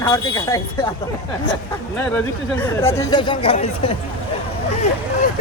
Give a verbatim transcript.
आवडते करायचं आता नाही रजिस्ट्रेशन रजिस्ट्रेशन करायचं